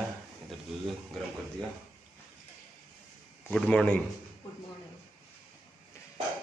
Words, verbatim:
इधर दूध गर्म कर दिया। Good morning.